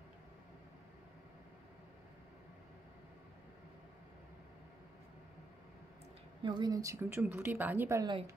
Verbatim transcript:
여기는 지금 좀 물이 많이 발라 있고